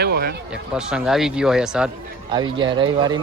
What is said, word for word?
એક પ્રસંગ આવી ગયો છે સર આવી ગયા રવિવારે